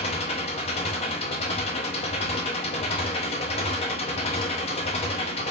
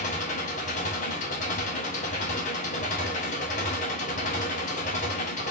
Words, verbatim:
(no speech)